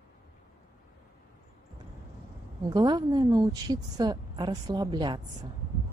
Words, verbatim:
Главное научиться расслабляться.